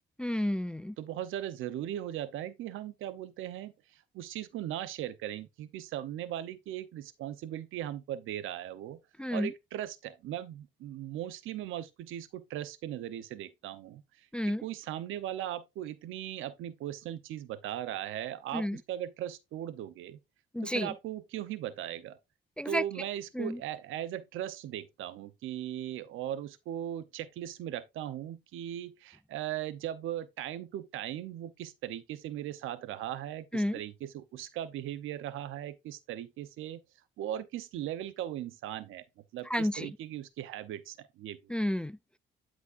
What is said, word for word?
हुँ। तो बहुत ज़्यादा ज़रूरी हो जाता है कि हम क्या बोलते हैं, उस चीज़ को ना शेयर करें क्योंकि सामने वाले की एक रिस्पॉन्सिबिलिटी हम पर दे रहा है वो और हुँ, एक ट्रस्ट है। मैं मोस्टली मैं उसको चीज़ को ट्रस्ट के नज़रिए से देखता हूँ कि हुँ, कोई सामने वाला आपको इतनी अपनी पर्सनल चीज़ बता रहा है, आप हुँ। उसका अगर ट्रस्ट तोड़ दोगे, तो फिर जी, आपको वो क्यों ही बताएगा? तो एग्ज़ैक्टली। मैं इसको हुँ, ए एज़ अ ट्रस्ट देखता हूँ कि और उसको चेकलिस्ट में रखता हूँ कि अ, जब टाइम टू टाइम वो किस तरीके से मेरे साथ रहा है, किस हुँ, तरीके से उसका बिहेवियर रहा है, किस तरीके से वो और किस लेवल का वो इंसान है, मतलब हाँ किस जी। तरीके की उसकी हैबिट्स हैं, ये भी। हुँ।